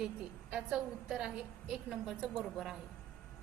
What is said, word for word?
देते? याचं उत्तर आहे एक नंबरचं बरोबर आहे.